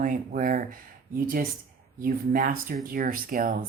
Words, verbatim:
point where you just, you've mastered your skills